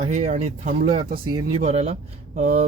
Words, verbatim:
आहे आणि थांबलोय आता सीएनजी भरायला.